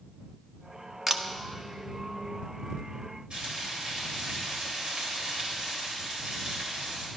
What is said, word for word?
(no speech)